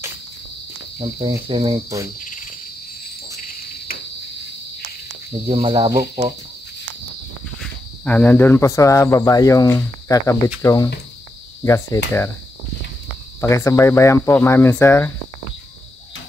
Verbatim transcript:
Yan po yung swimming pool. Medyo malabo po. Ah, nandun po sa baba yung kakabit kong gas heater. Pakisubaybayan po, mamin sir.